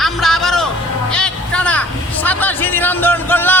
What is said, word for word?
আমরা আবারও এক টানা সাতাশি দিন আন্দোলন করলাম।